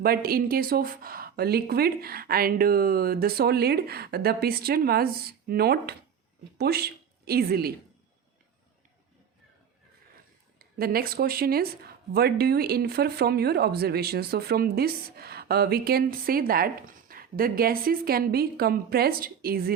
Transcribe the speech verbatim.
but in case of uh, liquid and uh, the solid, the piston was not pushed easily. The next question is, what do you infer from your observations? So from this uh, we can say that the gases can be compressed easily.